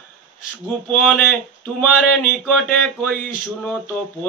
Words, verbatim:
গোপনে তোমারে নিকটে কই শুনো তো